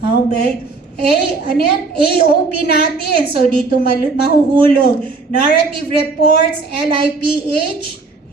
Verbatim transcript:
Okay. A, ano yan? A O P natin. So, dito mahuhulog. Narrative reports, L I P H,